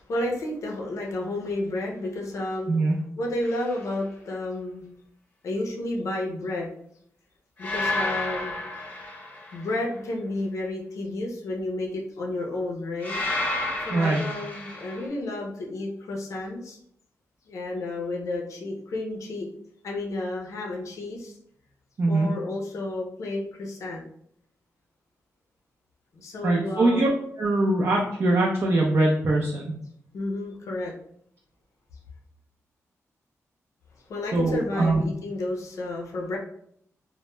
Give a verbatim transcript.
Well, I think the whole- like a homemade bread because um, Yeah. what I love about um, I usually buy bread because um, bread can be very tedious when you make it on your own, right? So, but Right. um, I really love to eat croissants and uh, with the cheese, cream cheese. I mean, uh, ham and cheese, Mm-hmm. or also plain croissant. Right. So, So um, you're act you're actually a bread person. mhm, correct. Well, I can So survive um eating those uh, for breakfast.